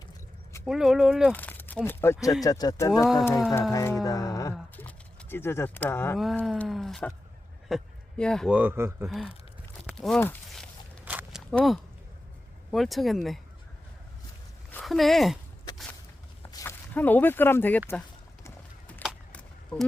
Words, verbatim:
올려 올려 올려. 어머. 어차차차 짠다. 다행이다 다행이다. 찢어졌다. 와. 야. 와. 와. 어. 월척했네. 크네. 한 오백 그램 되겠다.